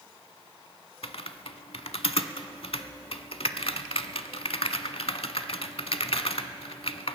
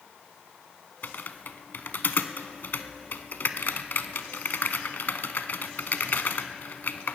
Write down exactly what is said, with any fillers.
(no speech)